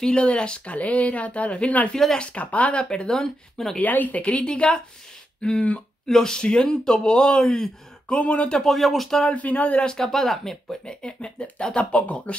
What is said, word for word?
filo de la escalera, tal, al filo, no, al filo de la escapada, perdón, bueno, que ya le hice crítica, mm, lo siento, boy, ¿cómo no te podía gustar al final de la escapada? Me, pues, me, me, tampoco, lo